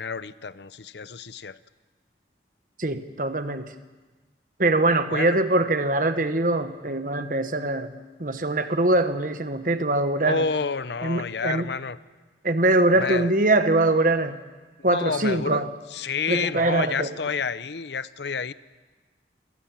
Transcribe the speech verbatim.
ahorita, ¿no? Sí, sí, eso sí es cierto. Sí, totalmente. Pero bueno, cuídate porque de verdad te digo, eh, va a empezar a, no sé, una cruda, como le dicen a usted, te va a durar. Oh, no, en, ya, en, hermano. En vez de durarte me... un día, te va a durar cuatro o cinco. Sí, no, ya estoy ahí, ya estoy ahí.